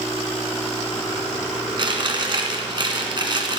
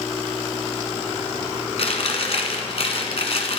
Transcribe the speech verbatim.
(no speech)